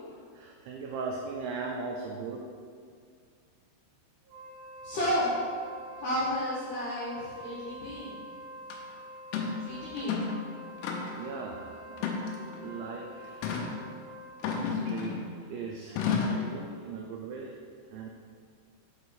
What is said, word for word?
Thank you for asking. I am also good. So, how has life lately been treating you? Yeah, life actually is in a good way, and